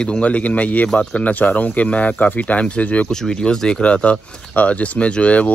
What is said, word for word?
दूंगा, लेकिन मैं ये बात करना चाह रहा हूँ कि मैं काफ़ी टाइम से जो है कुछ वीडियोस देख रहा था जिसमें जो है वो